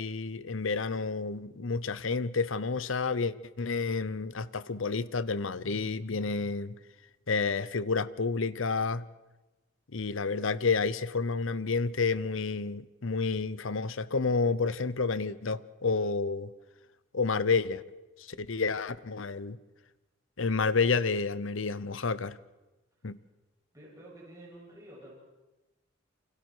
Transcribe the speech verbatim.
en verano mucha gente famosa, vienen hasta futbolistas del Madrid, vienen eh, figuras públicas y la verdad que ahí se forma un ambiente muy, muy famoso. Es como, por ejemplo, Benidorm o, o Marbella. Sería como el, el Marbella de Almería, Mojácar. Mm. Ve- Veo que tienen un río. ta-